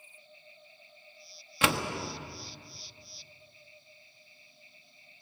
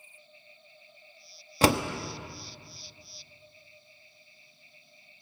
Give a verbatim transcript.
(no speech)